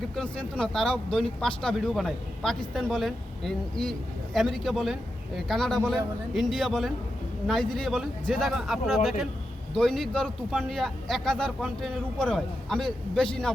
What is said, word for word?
Subscribe করেছেন তো না, তারাও দৈনিক পাঁচটা ভিডিও বানায়। পাকিস্তান বলেন, আমেরিকা বলেন, কানাডা বলেন, ইন্ডিয়া বলেন, নাইজেরিয়া বলেন, যে জায়গা আপনারা দেখেন দৈনিক ধরো তুফান নিয়ে এক হাজার কন্টেন্টের উপরে হয়। আমি বেশি না